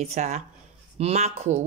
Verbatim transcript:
Marco